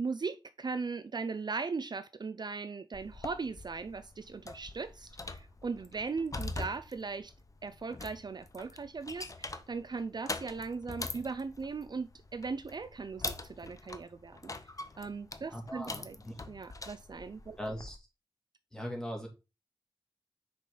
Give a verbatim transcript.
Musik kann deine Leidenschaft und dein dein Hobby sein, was dich unterstützt. Und wenn du da vielleicht erfolgreicher und erfolgreicher wirst, dann kann das ja langsam Überhand nehmen und eventuell kann Musik zu deiner Karriere werden. Ähm, das könnte Ah, vielleicht, ja, was sein. das, ja genau, also